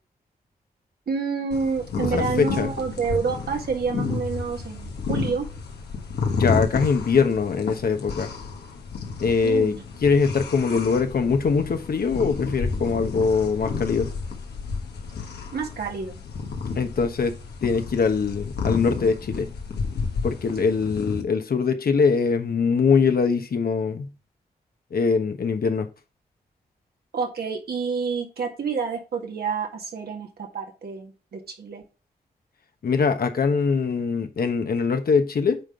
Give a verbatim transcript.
Mm, en ¿Conoces la fecha? verano de Europa sería más o menos en julio. Ya acá es invierno en esa época. Mm, Eh, ¿quieres estar como en los lugares con mucho, mucho frío o prefieres como algo más cálido? más cálido. Entonces tienes que ir al, al norte de Chile, porque el, el- el sur de Chile es muy heladísimo en, en invierno. Ok, ¿y qué actividades podría hacer en esta parte de Chile? Mira, acá en, en- en el norte de Chile